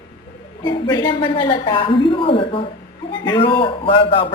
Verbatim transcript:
Hindi naman halata. Hindi naman halata. Pero, mga